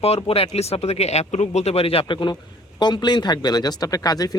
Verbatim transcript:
পাওয়ার পর অ্যাটলিস্ট আপনাদেরকে এতটুকু বলতে পারি যে আপনার কোনো কমপ্লেইন থাকবে না, জাস্ট আপনার কাজের